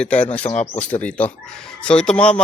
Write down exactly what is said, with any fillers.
tayo ng isang poster rito. So ito mga